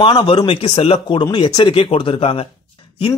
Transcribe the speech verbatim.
வறுமைக்கு செல்லக்கூடும்னு எச்சரிக்கை கொடுத்திருக்காங்க.